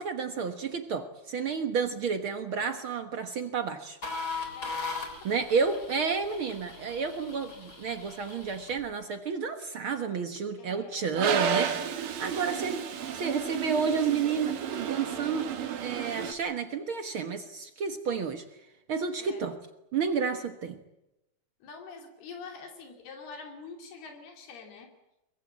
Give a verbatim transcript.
que é dança hoje? TikTok. Você nem dança direito, é um braço pra cima e pra baixo. Né? Eu, é menina, eu como né, gostava muito de axé, na nossa época, a gente dançava mesmo, é o tchan, né? Agora você, você recebeu hoje as meninas dançando é, axé, né? Que não tem axé, mas o que eles põem hoje? É tudo TikTok, nem graça tem. Não mesmo, e eu, assim, eu não era muito chegada em axé, né?